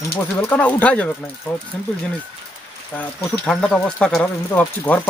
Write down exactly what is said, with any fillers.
Impossible, কারণ উঠা যাবে না, তো সিম্পল জিনিস। প্রচুর ঠান্ডা, তো অবস্থা খারাপ। এমনি তো ভাবছি ঘর